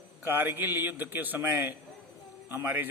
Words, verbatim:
कारगिल युद्ध के समय हमारे